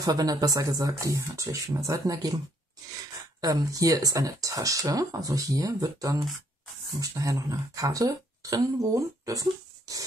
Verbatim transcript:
verwendet, besser gesagt, die natürlich viel mehr Seiten ergeben. Ähm, hier ist eine Tasche, also hier wird dann, muss ich nachher noch eine Karte drin wohnen dürfen.